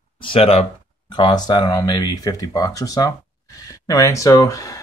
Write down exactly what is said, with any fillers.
setup cost, I don't know, maybe fifty bucks or so. Anyway, so